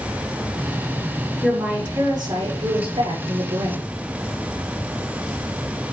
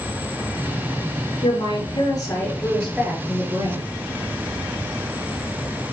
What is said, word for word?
Your mind parasite blew us back in the breath.